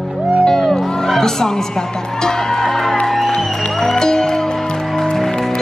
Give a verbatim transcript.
This song is about that.